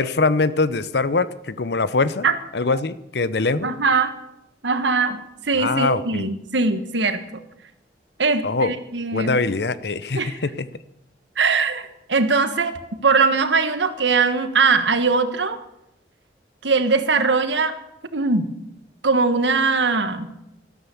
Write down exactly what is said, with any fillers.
fragmentos de Star Wars, que como la fuerza, Ah, algo así, que de Lego. ajá, ajá, sí, Ah, sí, ok. sí, sí, cierto. Este, Oh, buena eh, habilidad. eh. entonces, por lo menos hay unos que han, ah, hay otro que él desarrolla mm, como una